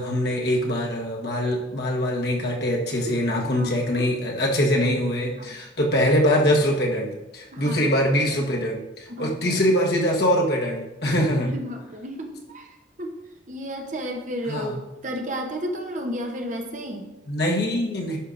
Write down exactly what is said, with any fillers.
हमने एक बार बाल बाल वाल नहीं काटे अच्छे से, नाखून चेक नहीं अच्छे से नहीं हुए, तो पहले बार दस रुपए दंड, दूसरी बार बीस रुपए दंड और तीसरी बार सीधा सौ रुपए अरे दंड। बाप रे। ये अच्छा है फिर। हाँ। करके आते थे तुम लोग या फिर वैसे ही? नहीं नहीं